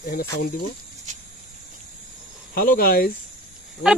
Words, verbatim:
এখানে সাউন্ড দিব। Hello guys.